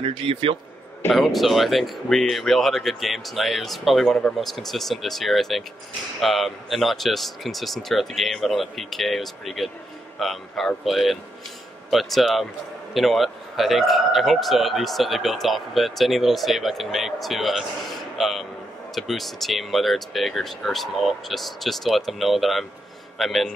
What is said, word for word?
Energy you feel? I hope so. I think we, we all had a good game tonight. It was probably one of our most consistent this year, I think. Um, and not just consistent throughout the game, but on the P K, it was pretty good um, power play. And, but um, you know what? I think, I hope so at least that they built off of it. Any little save I can make to uh, um, to boost the team, whether it's big or, or small, just, just to let them know that I'm, I'm in.